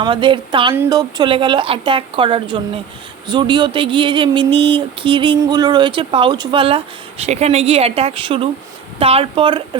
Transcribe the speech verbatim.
আমাদের তাণ্ডব চলে গেল অ্যাট্যাক করার জন্যে। জুডিওতে গিয়ে যে মিনি কিরিংগুলো রয়েছে পাউচওয়ালা, সেখানে গিয়ে অ্যাট্যাক শুরু। তারপর